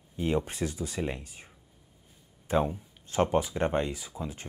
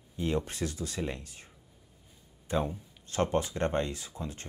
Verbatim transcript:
e eu preciso do silêncio. Então, só posso gravar isso quando tiver